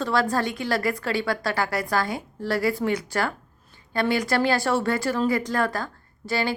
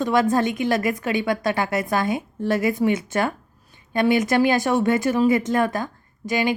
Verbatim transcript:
सुरुवात झाली की लगेच कढीपत्ता टाकायचा आहे, लगेच मिरच्या. या मिरच्या मी अशा उभ्या चिरून घेतल्या होत्या जेणे